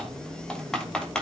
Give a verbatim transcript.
(no speech)